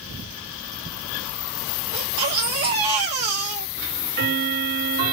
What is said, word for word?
(no speech)